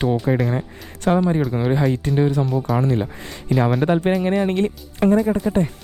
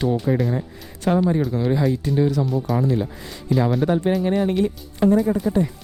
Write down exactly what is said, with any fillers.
സ്റ്റോക്കായിട്ട് ഇങ്ങനെ സാധാ മാതിരി കിടക്കുന്നു, ഒരു ഹൈറ്റിൻ്റെ ഒരു സംഭവം കാണുന്നില്ല. ഇനി അവൻ്റെ താല്പര്യം എങ്ങനെയാണെങ്കിൽ അങ്ങനെ കിടക്കട്ടെ.